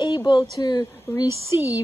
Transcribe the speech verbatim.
able to receive